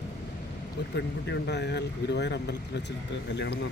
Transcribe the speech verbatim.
ഒരു പെൺകുട്ടി ഉണ്ടായാൽ ഗുരുവായൂർ അമ്പലത്തിൽ വെച്ചിട്ട് കല്യാണം